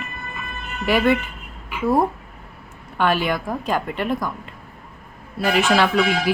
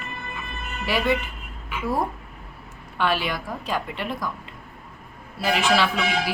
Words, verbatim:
Debit to Alia का capital account. Narration आप लोग लिख दीजिए।